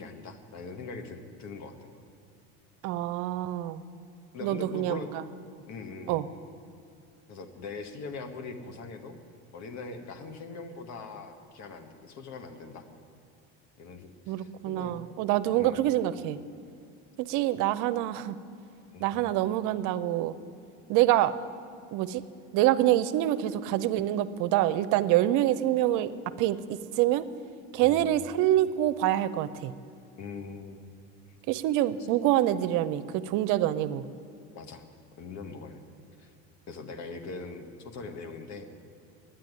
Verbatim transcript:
아니다라는 생각이 드, 드는 것 같아. 아, 근데, 근데 너도 그냥 그거를 뭔가, 음, 음. 어, 그래서 내 신념이 아무리 고상해도 어린아이가 한 생명보다 귀하면 안 돼, 소중하면 안 된다. 이런 생각이 그렇구나. 어, 나도 뭔가 그렇게 음, 생각해. 굳이 나 하나, 나 하나 음, 넘어간다고 내가, 뭐지? 내가 그냥 이 신념을 계속 가지고 있는 것보다 일단 열 명의 생명을 앞에 있, 있으면 걔네를 음, 살리고 봐야 할 것 같아. 음, 그 심지어 무고한 애들이라며. 그 종자도 아니고. 맞아. 완전 뭐야. 그래서 내가 읽은 소설의 내용인데